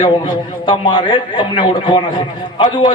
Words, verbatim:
તમારે તમને ઓળખવાના છે. આજુ